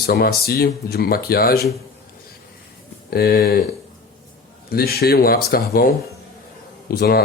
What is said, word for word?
pincel macio de maquiagem, é, lixei um lápis carvão usando